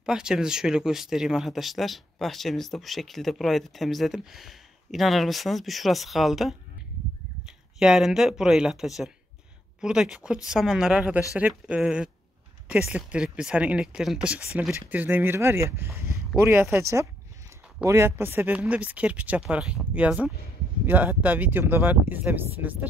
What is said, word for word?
Bahçemizi şöyle göstereyim arkadaşlar. Bahçemizde bu şekilde, burayı da temizledim. İnanır mısınız, bir şurası kaldı. Yarın da burayı atacağım. Buradaki kötü samanlar arkadaşlar hep e, tesliktirik biz. Hani ineklerin dışkısını biriktirdiğim yer var ya. Oraya atacağım. Oraya atma sebebim de biz kerpiç yaparak yazın. Ya hatta videomda var, izlemişsinizdir.